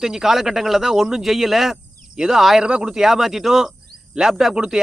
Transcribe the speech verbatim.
இருபத்தஞ்சு காலகட்டங்களில் தான் ஒன்றும் செய்யலை, ஏதோ ஆயிரம் ரூபாய் கொடுத்து ஏமாற்றிட்டோம், லேப்டாப் கொடுத்து